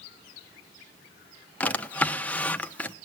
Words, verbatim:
(no speech)